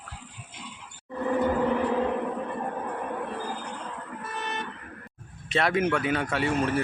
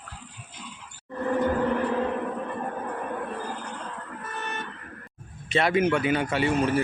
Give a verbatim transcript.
cabin பார்த்தீங்கன்னா கழிவு முடிஞ்சு